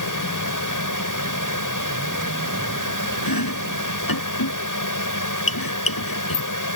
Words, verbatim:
(no speech)